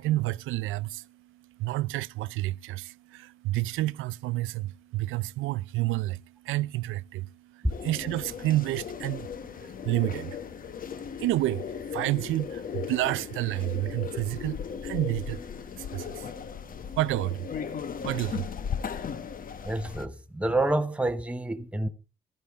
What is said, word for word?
In virtual labs, not just watch lectures, digital transformation becomes more human like and interactive instead of screen based and limited. In a way, five G blurs the line between physical and digital spaces. What about you? What do you think? Yes, yes. The role of five G in